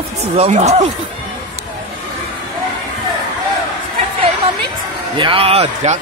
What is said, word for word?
Zusammenbruch. Ich kämpfe ja immer mit. Ja, ja.